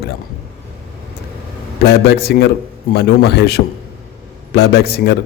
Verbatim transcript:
Programme. Playback singer Manu മഹേഷും playback singer